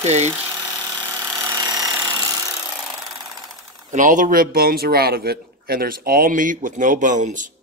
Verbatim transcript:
cage. And all the rib bones are out of it. And there's all meat with no bones.